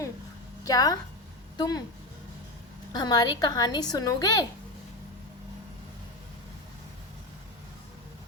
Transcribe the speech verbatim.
क्या तुम हमारी कहानी सुनोगे?